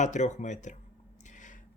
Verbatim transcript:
трьох метрів.